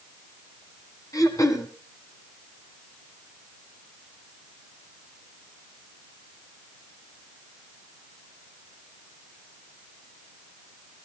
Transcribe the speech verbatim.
(no speech)